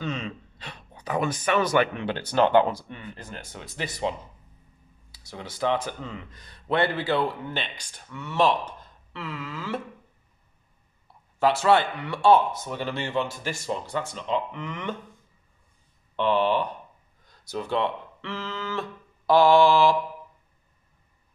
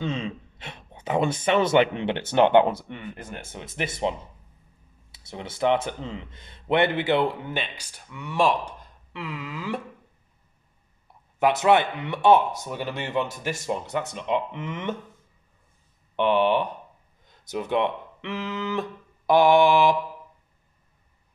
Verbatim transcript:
mm. That one sounds like mm, but it's not. That one's mm, isn't it? So it's this one. So we're going to start at mm. Where do we go next? Mop. Mm. That's right. Mm, oh. So we're going to move on to this one because that's not oh. Mm. Oh. So we've got mm, oh.